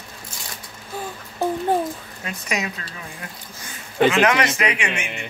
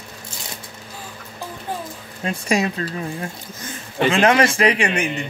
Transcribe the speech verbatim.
Oh no. That's Stanford. If I'm not mistaken, the,